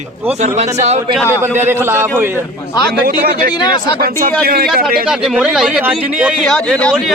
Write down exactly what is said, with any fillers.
ਸਰਪੰਚ ਸਾਹਿਬ ਪਿੰਡ ਦੇ ਬੰਦੇ ਦੇ ਖਿਲਾਫ ਹੋਏ ਆ ਗੱਡੀ ਵੀ ਜਿਹੜੀ ਨਾ ਗੱਡੀ ਆ ਜਿਹੜੀ ਸਾਡੇ ਘਰ ਦੇ ਮੋਹਰੇ ਲਾਈ ਗੱਡੀ ਉੱਥੇ ਆ ਜੀ